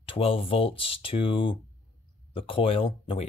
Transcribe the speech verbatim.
twelve volts to the coil. No, wait.